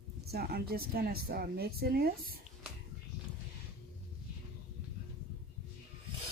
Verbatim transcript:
So I'm just gonna start mixing this.